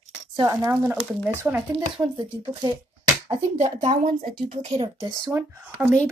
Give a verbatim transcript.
So now I'm going to open this one. I think this one's the duplicate. I think that that one's a duplicate of this one. Or maybe